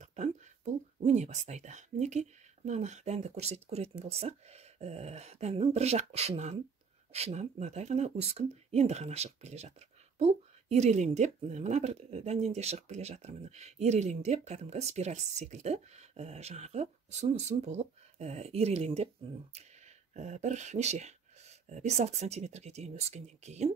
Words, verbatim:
болғандықтан бұл өне бастайды. Мінекей мынаны дәнді көрсетіп көретін болсақ, дәннің бір жақ ұшынан ұшынан мынадай ғана өскін енді ғана шығып келе жатыр. Бұл ирелеңдеп, мына бір дәннен де шығып келе жатыр. Міне ирелеңдеп, кәдімгі спираль секілді жаңағы ұсын-ұсын болып ирелеңдеп бір неше бес алты сантиметрге дейін өскеннен кейін